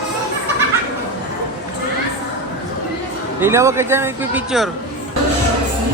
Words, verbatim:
Lina, bakacağım ilk bir picture.